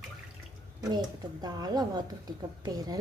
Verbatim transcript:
මේකට දාලා වතුර ටික පෙරලා